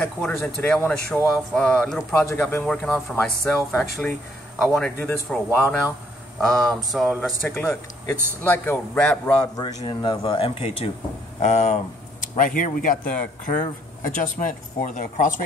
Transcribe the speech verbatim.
Headquarters, and today I want to show off a little project I've been working on for myself. Actually, I want to do this for a while now, um, so let's take a look. It's like a rat rod version of uh, M K two. Um, right here we got the curve adjustment for the crossfader.